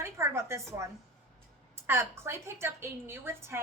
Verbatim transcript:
funny part about this one, uh, Clay picked up a new with tag